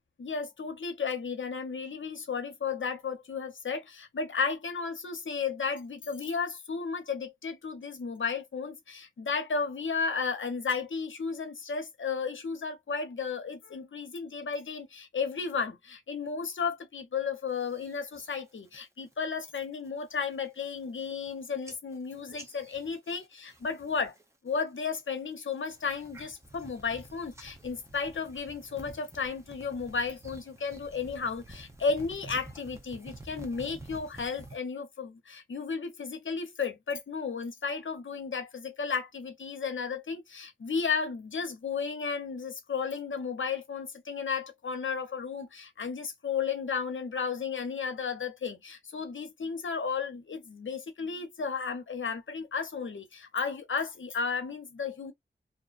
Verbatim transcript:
Yes, totally to agreed, and I'm really very sorry for that what you have said. But I can also say that because we are so much addicted to these mobile phones that uh, we are uh, anxiety issues and stress uh, issues are quite uh, it's increasing day by day in everyone, in most of the people of uh, in a society. People are spending more time by playing games and listening music and anything, but what what they are spending so much time just for mobile phones. In spite of giving so much of time to your mobile phones, you can do any house any activity which can make your health and your ph- you will be physically fit. But no, in spite of doing that physical activities and other things, we are just going and scrolling the mobile phone, sitting in at a corner of a room and just scrolling down and browsing any other other thing. So these things are all, it's basically it's uh, ham- hampering us only, our us uh, means the human